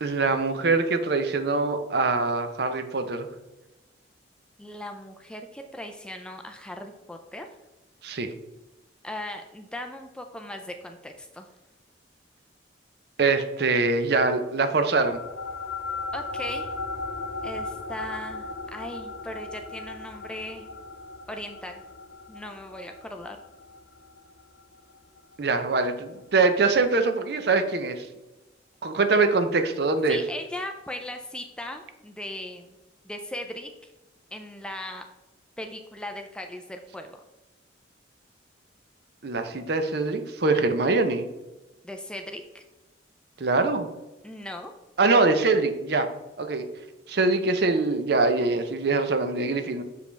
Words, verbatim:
La mujer que traicionó a Harry Potter. La mujer que traicionó a Harry Potter. Sí. Uh, dame un poco más de contexto. Este, ya, la forzaron. Ok. Está... Ay, pero ella tiene un nombre oriental. No me voy a acordar. Ya, vale. Te, te acepto eso porque ya sabes quién es. Cu- Cuéntame el contexto, ¿dónde Sí, es? ella fue la cita de, de Cedric en la película del Cáliz del Fuego. La cita de Cedric fue Hermione. ¿De Cedric? Claro. No. Ah, no, de Cedric, ya. Ok. Cedric es el. Ya, ya, ya. Sí, tienes razón, el de Griffin.